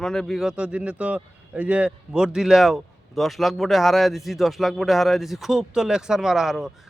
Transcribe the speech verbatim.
মানে বিগত দিনে তো এই যে ভোট দিলেও দশ লাখ ভোটে হারাই দিছি দশ লাখ ভোটে হারাই দিছি খুব তো লেকচার মারা হারো